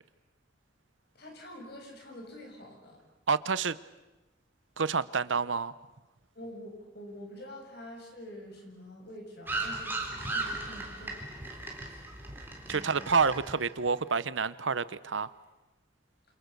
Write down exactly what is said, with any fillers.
他唱歌是唱的最好的。哦，他是歌唱担当吗？我我我我不知道他是什么位置啊，但是唱歌唱的是最好的。就是他的 part 会特别多，会把一些难 part 给他。